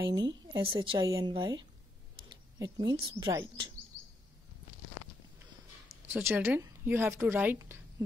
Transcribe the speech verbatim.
shiny, S H I N Y. It means bright. So children, you have to write